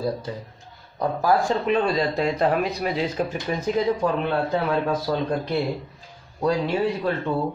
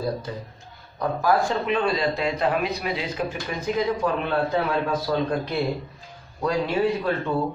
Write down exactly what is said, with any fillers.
जाता है और पाथ सर्कुलर हो जाता है, तो हम इसमें जो इसका फ्रीक्वेंसी का जो फॉर्मूला आता है हमारे पास सॉल्व करके, वो है न्यू इज इक्वल टू